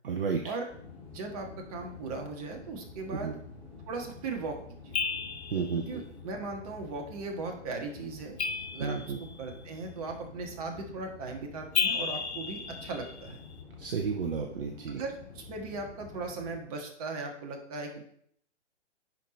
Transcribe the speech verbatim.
Right. और जब आपका काम पूरा हो जाए तो उसके हुँ, बाद हुँ। थोड़ा-सा फिर वॉक कीजिए। हुँ, हुँ, हुँ। क्योंकि मैं मानता हूँ वॉकिंग एक बहुत प्यारी चीज़ है। अगर हुँ, आप हुँ। उसको करते हैं तो आप अपने साथ भी थोड़ा टाइम बिताते हैं और आपको भी अच्छा लगता है। सही बोला आपने, जी। अगर उसमें भी आपका थोड़ा समय बचता है, आपको लगता है कि